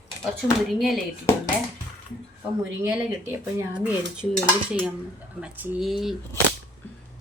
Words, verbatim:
കുറച്ച് മുരിങ്ങയില ഇട്ടിട്ടുണ്ട്. അപ്പോൾ മുരിങ്ങയില കിട്ടിയപ്പോൾ ഞാൻ വിചാരിച്ചു എന്ത് ചെയ്യാം അമ്മച്ചി